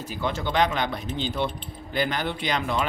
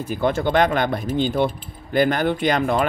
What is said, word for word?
chỉ có cho các bác là bảy mươi nghìn thôi. Lên mã giúp cho em đó là